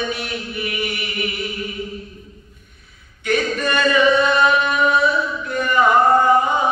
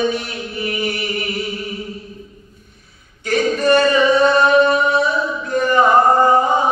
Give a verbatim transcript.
किधर